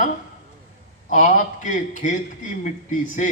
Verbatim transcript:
आपके खेत की मिट्टी से